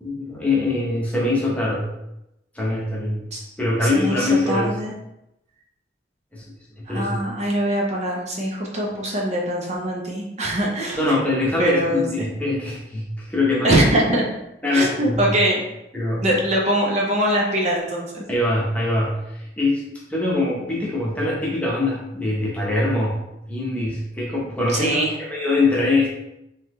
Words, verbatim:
Eh, eh, se me hizo tarde, también está lindo. Pero Se me hizo canículamente es, tarde. es, es- es precioso. Ah, ahí lo voy a poner. Sí, justo puse el de Pensando en ti. No, no, pe- déjame Pensando en ti, Pero sí. que, que- que creo que es más lindo. Claro, sí, Ok, pero le, le pongo, le pongo las pilas entonces. ahí va, ahí va. Es, yo tengo como, viste, como están las típicas bandas de, de Palermo, indies, que es como, conoces, ¿no? Sí, Que medio entra en esto.